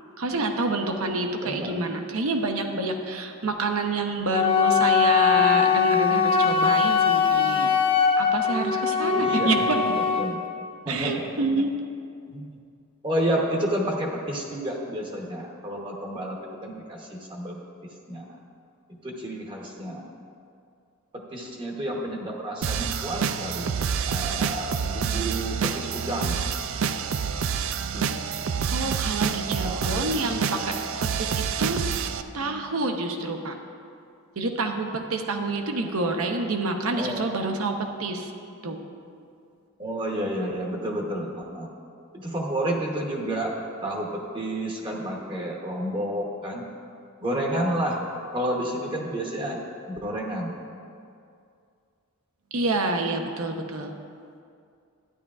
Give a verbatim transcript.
Kalau saya nggak tahu bentukannya itu kayak gimana. Kayaknya banyak-banyak makanan yang baru saya dengerin harus cobain sih kayaknya ya. Apa saya harus kesana Iya, ya? Oh iya, itu kan pakai petis juga biasanya. Kalau lontong balap itu kan dikasih sambal petisnya. Itu ciri khasnya. Petisnya itu yang penyedap rasanya kuat sekali. Uh, petis udang. Oh, kalau di Cirebon yang pakai petis itu tahu justru Pak. Jadi tahu petis, tahunya itu digoreng, dimakan, dicocol bareng sama petis tuh. Oh iya iya iya betul betul. Itu favorit itu juga tahu petis kan pakai lombok kan. Gorengan lah. Kalau di sini kan biasanya gorengan. Iya, iya betul betul.